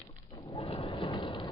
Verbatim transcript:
(no speech)